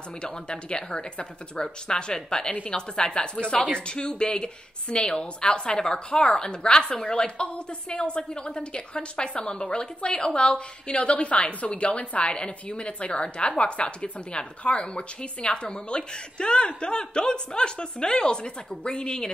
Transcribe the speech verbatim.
and we don't want them to get hurt, except if it's roach, smash it, but anything else besides that. So we Go saw figure. these two big snails outside of our car on the grass, and we were like, oh, the snails, like, we don't want them to get crunched by someone, but we're like, it's late, oh well, you know, they'll be fine. So we go inside, and a few minutes later, our dad walks out to get something out of the car, and we're chasing after him, and we're like, Dad, Dad, don't smash the snails, and it's like raining, and